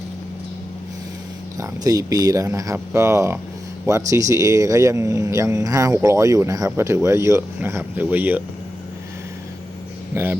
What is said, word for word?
สามสี่ปีแล้วนะครับก็วัด ซี ซี เอ ก็ยังยังห้าหกร้อยอยู่นะครับก็ถือว่าเยอะนะครับถือว่าเยอะนะ